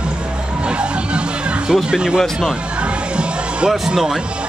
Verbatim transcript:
So what's been your worst night? Worst night?